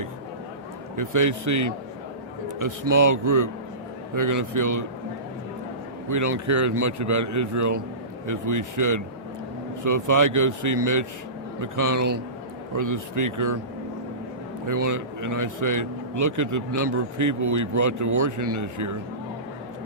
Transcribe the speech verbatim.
If they see a small group, they're going to feel we don't care as much about Israel as we should. So if I go see Mitch McConnell or the Speaker, they want to, and I say, look at the number of people we brought to Washington this year.